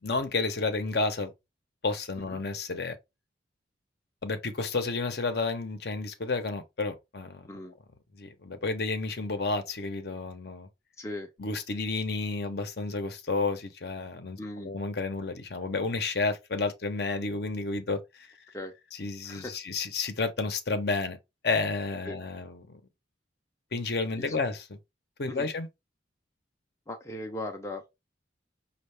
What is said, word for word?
Non che le serate in casa possano non essere vabbè più costose di una serata in ceh in discoteca no, però, ehm, Mh. sì, vabbè poi ho degli amici un po' pazzi, capito, hanno Sì. gusti di vini abbastanza costosi, cioè non si Mh. può mancare nulla diciamo. Vabbè uno è chef, l'altro è medico, quindi capito, Okay. si si si si si trattano strabene. Sì. Ehm, principalmente Capisco. questo. Tu Mh-mh. invece? Ma, ehm, guarda